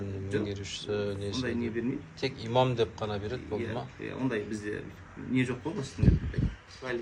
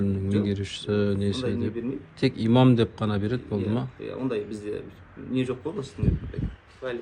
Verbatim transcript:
меңгерушісі несі не бермейді. Тек имам деп қана береді, болды ма? Ондай бізде не жоқ қой, былайша